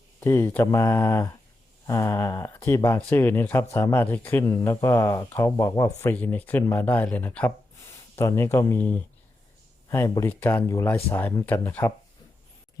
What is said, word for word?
ที่จะมาที่บางซื่อนี่ครับสามารถที่ขึ้นแล้วก็เขาบอกว่าฟรีนี่ขึ้นมาได้เลยนะครับตอนนี้ก็มีให้บริการอยู่หลายสายเหมือนกันนะครับ